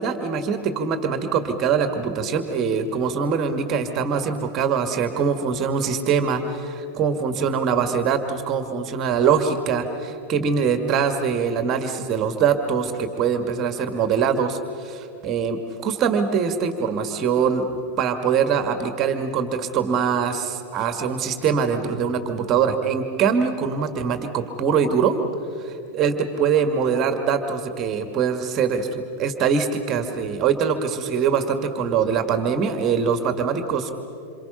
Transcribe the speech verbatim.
Imagínate que un matemático aplicado a la computación, eh, como su nombre lo indica, está más enfocado hacia cómo funciona un sistema, cómo funciona una base de datos, cómo funciona la lógica, qué viene detrás del análisis de los datos, que puede empezar a ser modelados. Eh, justamente esta información para poderla aplicar en un contexto más hacia un sistema dentro de una computadora. En cambio, con un matemático puro y duro, él te puede modelar datos de que pueden ser estadísticas de ahorita lo que sucedió bastante con lo de la pandemia. Eh, los matemáticos